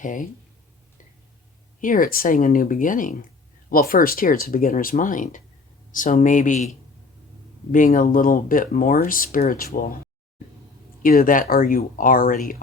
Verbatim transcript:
Okay. Here it's saying a new beginning. Well, first here it's a beginner's mind. So maybe being a little bit more spiritual. Either that or you already